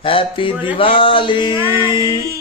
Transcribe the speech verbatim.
Happy Diwali.